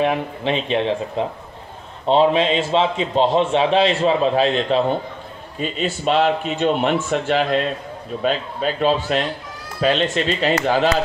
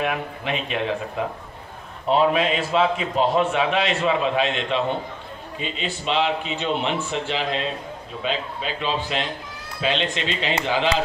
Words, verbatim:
बयान नहीं किया जा सकता। और मैं इस बात की बहुत ज़्यादा इस बार बधाई देता हूं कि इस बार की जो मंच सज्जा है, जो बैक बैकड्रॉप्स हैं, पहले से भी कहीं ज़्यादा